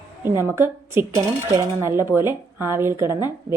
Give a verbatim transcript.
ഇനി നമുക്ക് ചിക്കനും കിഴങ്ങും നല്ലപോലെ ആവിയിൽ കിടന്ന്